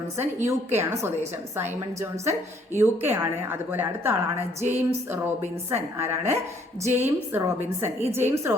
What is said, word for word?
Johnson U K ആണ് സ്വദേശം. Simon Johnson U K ആണ്. അതുപോലെ അടുത്ത ആളാണ് ജെയിംസ് റോബിൻസൺ. ആരാണ്? James Robinson. ഈ ജെയിംസ്